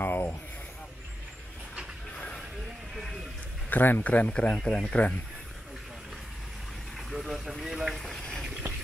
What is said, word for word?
Wow. Keren, keren, keren, keren, keren. dua dua sembilan